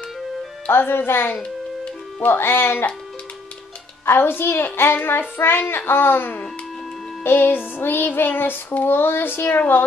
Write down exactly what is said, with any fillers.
other than, well, and I was eating, and my friend um is leaving the school this year. Well,